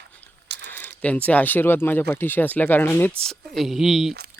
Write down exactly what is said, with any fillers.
त्यांचे आशीर्वाद माझ्या पाठीशी असल्याकारणानेच ही